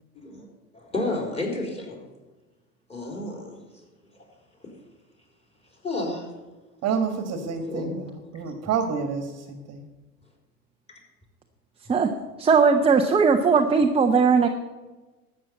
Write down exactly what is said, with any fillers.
Oh, interesting. Oh. Huh. I don't know if it's the same thing. Probably it is the same thing. So, so if there's three or four people there and it